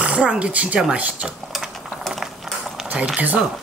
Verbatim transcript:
푸르한 게 진짜 맛있죠. 자, 이렇게 해서